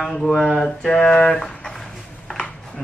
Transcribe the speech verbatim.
Yang gua cek